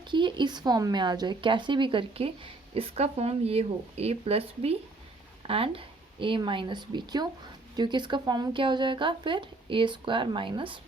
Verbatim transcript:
कि ये इस फॉर्म में आ जाए, कैसे भी करके इसका फॉर्म ये हो ए plus B and A minus B. क्यों? क्योंकि इसका फॉर्म क्या हो जाएगा फिर ए स्क्वायर माइनस